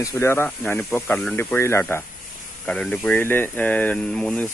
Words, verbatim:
സുലേറ ഞാനിപ്പോൾ കടലുണ്ടിപ്പുഴയിലാട്ടാ. കടലുണ്ടിപ്പുഴയിൽ മൂന്ന്